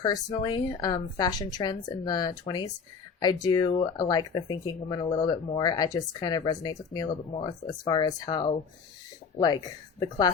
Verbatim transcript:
personally, um, fashion trends in the twenties, I do like the thinking woman a little bit more. It just kind of resonates with me a little bit more as far as how, like, the class